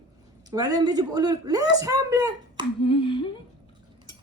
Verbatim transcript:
وبعدين بيجي بقولوا لك ليش حامله؟